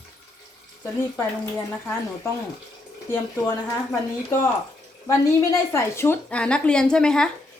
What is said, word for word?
จะรีบไปโรงเรียนนะคะหนูต้องเตรียมตัวนะคะวันนี้ก็วันนี้ไม่ได้ใส่ชุดอ่านักเรียนใช่ไหมคะ